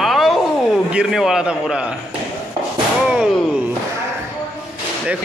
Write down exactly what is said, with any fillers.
आओ गिरने वाला था पूरा। ओ